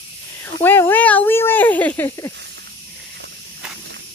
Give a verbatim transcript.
喂喂啊喂喂！